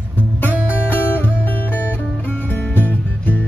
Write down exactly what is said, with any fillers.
(no speech)